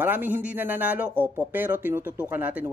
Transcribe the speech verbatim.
Maraming hindi na nanalo, opo, pero tinututukan natin